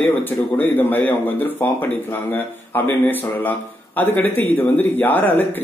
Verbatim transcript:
வச்சுட்டு கூட இத மாதிரி அவங்க வந்து ஃபார்ம் பண்ணிக்கலாங்க அப்படின்னு சொல்லலாம். அதுக்கடுத்து இது வந்து யாரால